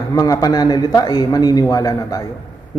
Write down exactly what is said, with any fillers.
mga pananalita, eh, maniniwala na tayo.